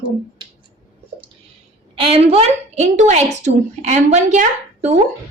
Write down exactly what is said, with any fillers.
to, M one into x to, M one क्या to